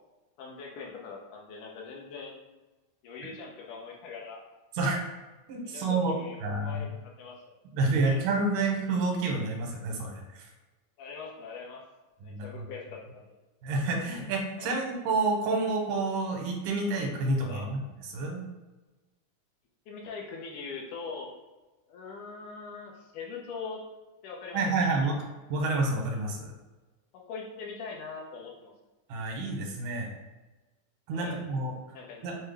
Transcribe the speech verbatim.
さんびゃくえんとかだったんで、なんか全然余裕じゃんとか思いながら。そうか。だって完全に不合気分になりますよね、それ。なります、なります。めっちゃ僕やったんで。え、ちなみにこう、今後こう、行ってみたい国とかあるんです？行ってみたい国で言うと、うーん、セブ島ってわかります？はいはいはい、わ、わかります、わかります。そこ行ってみたいなと思ってます。ああ、いいですね。なんかこう、なんかな